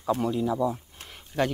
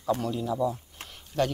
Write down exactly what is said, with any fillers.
Kamuli na bon